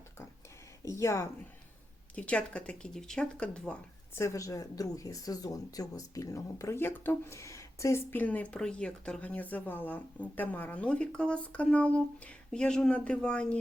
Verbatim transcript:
Я, дівчатка такі дівчатка два. Це вже другий сезон цього спільного проєкту. Цей спільний проєкт організувала Тамара Новікова з каналу «В'яжу на дивані».